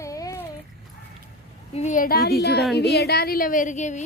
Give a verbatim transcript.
ఇవి ఎడారిలో ఇవి ఎడారిలో పెరిగేవి